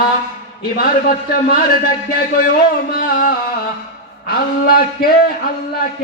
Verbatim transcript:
এবার বাচ্চা মার ডাক দেয়া কই ও মা আল্লাহকে আল্লাহকে